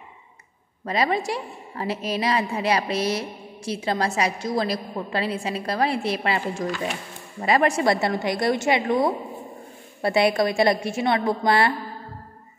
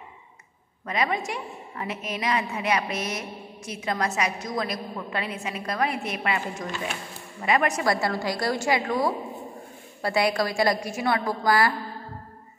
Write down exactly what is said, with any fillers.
બરાબર છે. અને એના આધારે આપણે ચિત્રમાં સાચું અને ખોટાની નિશાની કરવાની તે પણ આપણે જોઈ ગયા. બરાબર છે. બધાનું થઈ ગયું છે. એટલું બધાએ કવિતા લખી છે નોટબુકમાં.